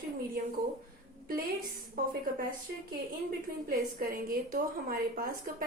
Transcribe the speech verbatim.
medium को plates of a capacitor के in between place करेंगे तो हमारे पास